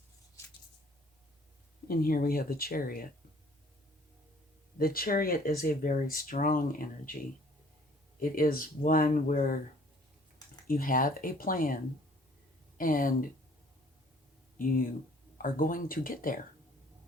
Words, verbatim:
And here we have the Chariot. The Chariot is a very strong energy. It is one where you have a plan and you are going to get there.